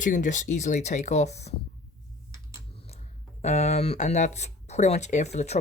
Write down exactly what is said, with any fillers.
you can just easily take off. Um, and that's pretty much it for the trouble.